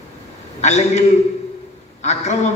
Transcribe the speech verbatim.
അല്ലെങ്കിൽ അക്രമം